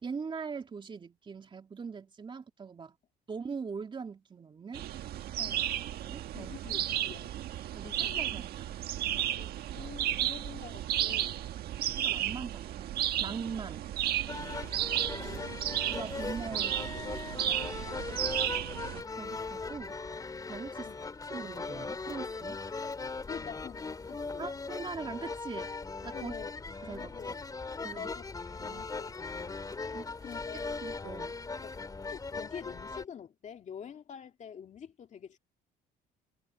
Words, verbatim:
옛날 도시 느낌 잘 보존됐지만 그렇다고 막 너무 올드한 느낌은 없는 어, 어, 그 있지. 되게 신기하잖아. 음, 그런 생각이 있고 낭만 같아. 낭만. 누가 옛날 거기 가고 나 혹시 스타킹 그러니까 아 옛날에랑 그치? 나 거기 거기 음식은 어때? 여행 갈 때 음식도 되게 중